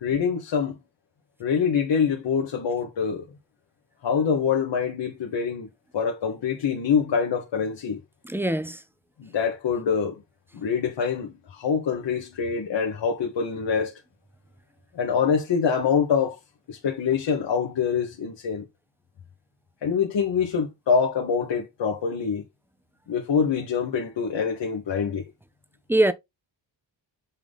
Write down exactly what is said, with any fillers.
reading some really detailed reports about uh, how the world might be preparing for a completely new kind of currency Yes. that could uh, redefine how countries trade and how people invest. And honestly, the amount of speculation out there is insane. And we think we should talk about it properly before we jump into anything blindly. Yeah.